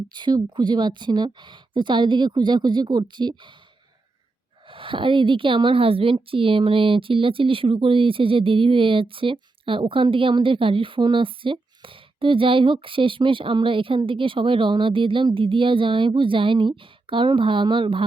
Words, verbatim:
কিচ্ছু খুঁজে পাচ্ছি না। তো চারিদিকে খোঁজাখুঁজি করছি। আর এদিকে আমার হাজব্যান্ড মানে চিল্লাচিল্লি শুরু করে দিয়েছে যে দেরি হয়ে যাচ্ছে, আর ওখান থেকে আমাদের গাড়ির ফোন আসছে। তো যাই হোক, শেষমেশ আমরা এখান থেকে সবাই রওনা দিয়ে দিলাম। দিদি আর জামাইবাবু যায়নি, কারণ আমার